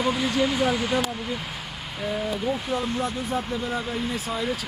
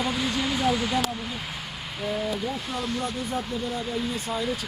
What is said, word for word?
Yapabileceğimiz hareket ama bugün e, gol kralı Murat Özalp'la beraber yine sahile çıktık.